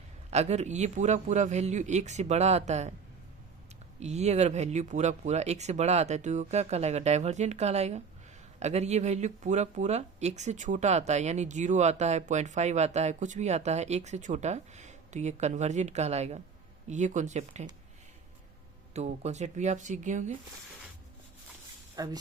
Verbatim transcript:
अगर ये पूरा पूरा वैल्यू एक से बड़ा आता है, ये अगर वैल्यू पूरा पूरा एक से बड़ा आता है तो क्या कहलाएगा, डाइवर्जेंट कहलाएगा। अगर ये वैल्यू पूरा पूरा एक से छोटा आता है, यानी जीरो आता है, पॉइंट फाइव आता है, कुछ भी आता है एक से छोटा, तो ये कन्वर्जेंट कहलाएगा। ये कॉन्सेप्ट है। तो कॉन्सेप्ट भी आप सीख गए होंगे। अब